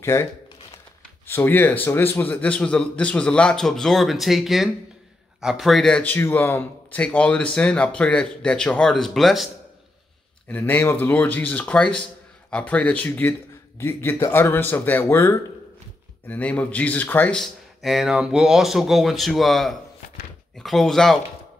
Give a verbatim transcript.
Okay. So yeah, so this was this was a this was a lot to absorb and take in. I pray that you um, take all of this in. I pray that that your heart is blessed. In the name of the Lord Jesus Christ, I pray that you get get, get the utterance of that word. In the name of Jesus Christ, and um, we'll also go into uh, and close out